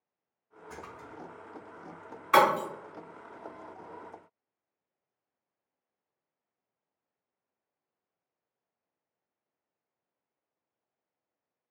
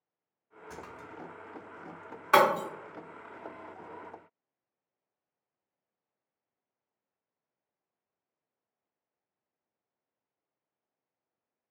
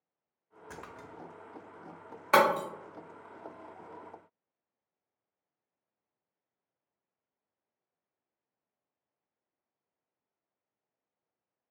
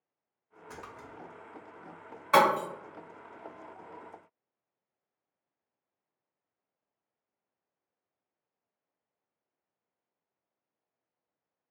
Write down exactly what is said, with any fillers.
(no speech)